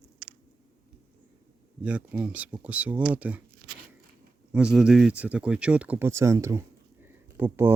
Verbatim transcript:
Як вам сфокусувати? Ось дивіться, тако чітко по центру попав.